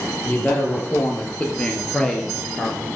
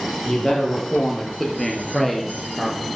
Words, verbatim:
You better reform and quit being afraid, Carl.